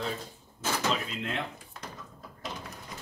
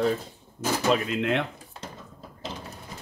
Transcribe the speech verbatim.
So, we'll plug it in now.